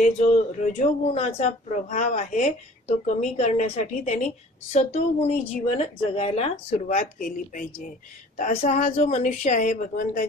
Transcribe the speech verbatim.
जो रजोगुणाचा प्रभाव आहे तो कमी करण्यासाठी त्यांनी सतोगुणी जीवन जगायला सुरुवात केली पाहिजे. तर असा हा जो मनुष्य आहे भगवंताच्या